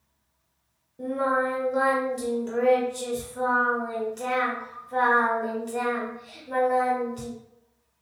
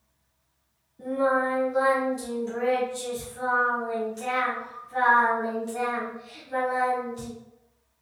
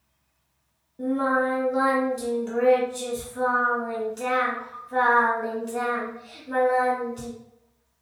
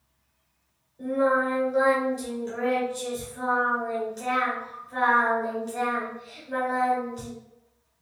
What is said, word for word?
My London Bridge is falling down, falling down. My London